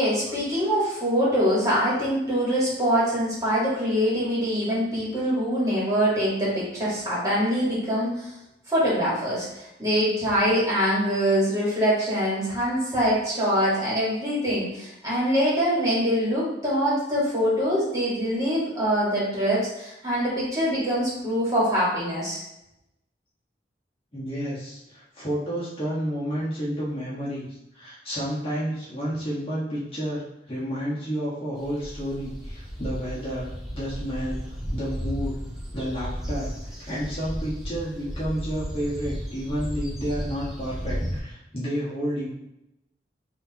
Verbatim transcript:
Yes, speaking of photos, I think tourist spots inspire the creativity. Even people who never take the picture suddenly become photographers. They try angles, reflections, sunset shots, and everything. And later, when they look towards the photos, they relive uh, the trips, and the picture becomes proof of happiness. Yes, photos turn moments into memories. Sometimes one simple picture reminds you of a whole story: the weather, the smell, the mood, the laughter. And some pictures becomes your favorite even if they are not perfect. They hold